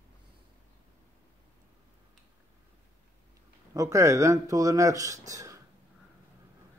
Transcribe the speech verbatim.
Okay, then to the next